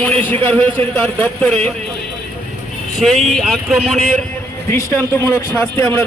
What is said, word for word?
আক্রমণের শিকার হয়েছেন তার দপ্তরে, সেই আক্রমণের দৃষ্টান্তমূলক শাস্তি আমরা